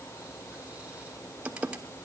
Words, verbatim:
(no speech)